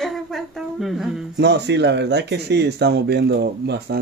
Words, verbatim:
Falta uno. Uh-huh. No, sí, la verdad que sí, estamos viendo bastante.